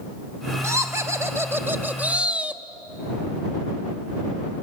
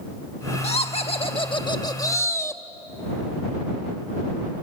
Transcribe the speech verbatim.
(no speech)